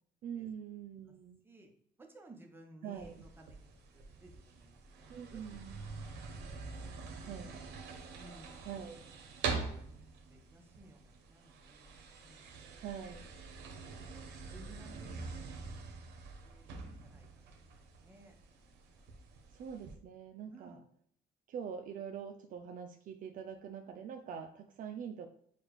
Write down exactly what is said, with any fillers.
でしますん。し、もちろん自分はい。にのためにっていうので自分でやっていうんくことははい。うん、はい。できますみはお持ちなので、うん、はい。自分なりに工夫できたらいかがでしょうかね。そうですね、なんか、うん。今日いろいろちょっとお話聞いていただく中で、なんかたくさんヒント